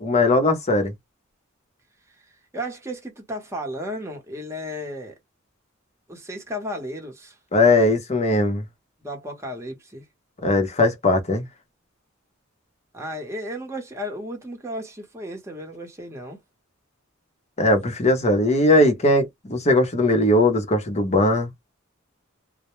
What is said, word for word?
O melhor da série. Eu acho que esse que tu tá falando, ele é Os Seis Cavaleiros É, isso mesmo. do Apocalipse. É, ele faz parte, hein? Ah, eu, eu não gostei. ah, O último que eu assisti foi esse também, eu não gostei não. É, eu preferi a série. E aí, quem é... você gosta do Meliodas, gosta do Ban?